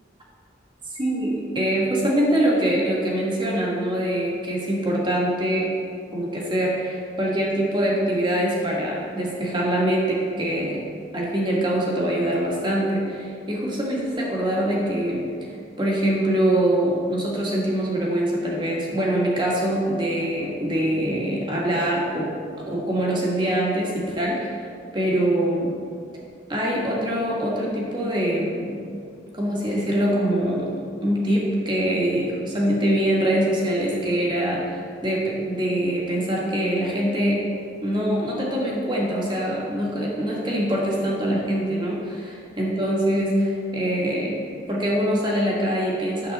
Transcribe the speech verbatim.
Sí, eh, justamente lo que, lo que mencionas, ¿no? De que es importante como que hacer cualquier tipo de actividades para despejar la mente, que al fin y al cabo eso te va a ayudar bastante. Y justo me hiciste acordar de que, por ejemplo, nosotros sentimos vergüenza tal vez, bueno, en mi caso, de, de hablar o, o como lo sentía antes y tal, pero hay otro, otro tipo de, ¿cómo así decirlo? Como un tip que justamente vi en redes sociales que era de, de pensar que la gente no, no te tome en cuenta, o sea, no es que, no es que le importes tanto a la gente, ¿no? Entonces, eh, porque uno sale a la calle y piensa,